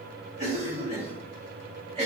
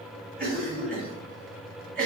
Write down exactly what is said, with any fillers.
(no speech)